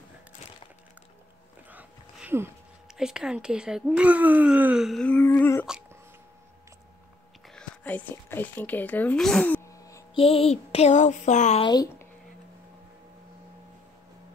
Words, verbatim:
Hmm. It kind of tastes like. I think I think it's a. Yay, pillow fight.